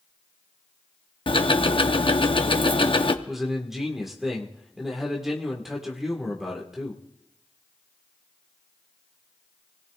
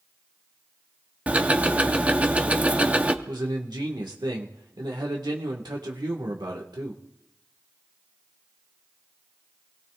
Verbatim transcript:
It was an ingenious thing, and it had a genuine touch of humor about it, too.